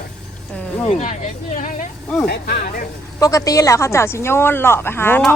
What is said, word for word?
ปกติแล้วเขาเจ้าสิโยนเลาะไปหาเนาะ